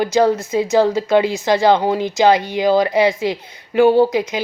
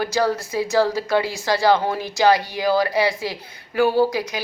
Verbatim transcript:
जल्द से जल्द कड़ी सजा होनी चाहिए और ऐसे लोगों के खिलाफ